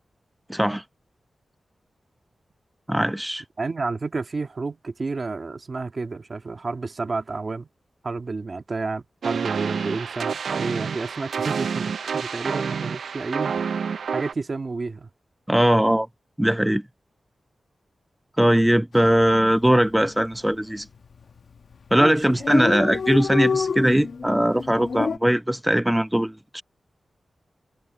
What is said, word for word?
صح. عايش. مع ان على فكرة في حروب كتيرة اسمها كده، مش عارف، حرب السبعة اعوام، حرب المئتي عام، حرب الأربعين سنة، هي في اسماء كتير جدا بس تقريبا ما كانوش لاقيين حاجات يسموا بيها. اه اه، دي حقيقة. طيب آه، دورك بقى، اسألني سؤال لذيذ. ولا اقول لك، طب ماشي. استنى اجله ثانية بس كده، ايه اروح ارد على الموبايل بس، تقريبا مندوب